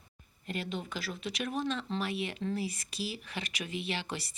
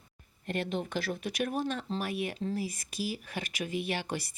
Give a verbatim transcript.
Рядовка жовто-червона має низькі харчові якості.